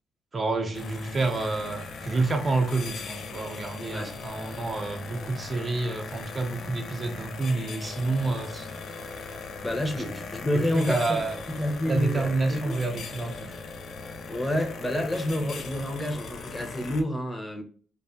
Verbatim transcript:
Genre, j'ai dû le faire, heu, j'ai dû le faire pendant le covid, je pense, tu vois? Regarder à Ouais. certains moments, heu, beaucoup de séries, heu, enfin, en tout cas, beaucoup d'épisodes d'un coup, mais sinon, heu, Bah, là, je me je je me j'ai plus réengage sur la la détermination de regarder tout d'un coup. Ouais, bah, là là, je me re je me réengage dans un truc assez lourd, hein, hem